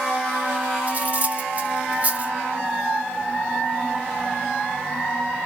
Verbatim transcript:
(no speech)